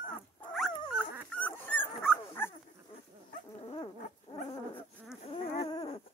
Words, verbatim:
(no speech)